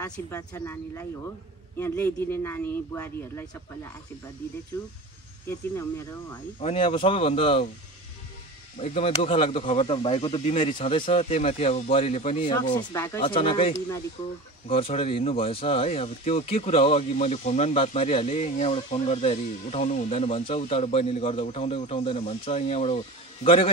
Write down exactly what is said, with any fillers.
आशीर्वाद छ नानीलाई हो यहाँ ल्याइदिने नानी बुहारीहरूलाई सबैलाई आशीर्वाद दिँदैछु त्यति नै मेरो है। अनि अब सबैभन्दा एकदमै दुःख लाग्दो खबर त भाइको त बिमारी छँदैछ त्यही माथि अब बुहारीले पनि अब अचानकै घर छोडेर हिँड्नु भएछ है। अब त्यो के कुरा हो अघि मैले फोनमा पनि बात मारिहालेँ यहाँबाट फोन गर्दाखेरि उठाउनु हुँदैन भन्छ उताबाट बहिनीले गर्दा उठाउँदै उठाउँदैन भन्छ यहाँबाट गरेको